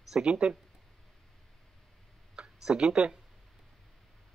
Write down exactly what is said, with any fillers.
Seguinte. Seguinte.